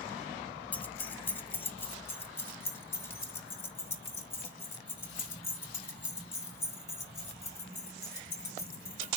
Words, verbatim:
(no speech)